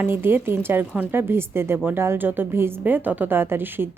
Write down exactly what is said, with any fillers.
পানি দিয়ে তিন চার ঘন্টা ভিজতে দেব। ডাল যত ভিজবে তত তাড়াতাড়ি সিদ্ধ